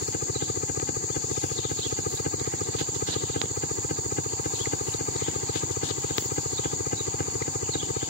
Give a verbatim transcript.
(no speech)